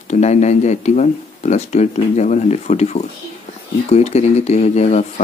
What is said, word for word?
तो nine nine जा eighty one plus twelve twelve जा वन हंड्रेड फोर्टी फोर। इनको ऐड करेंगे तो ये हो जाएगा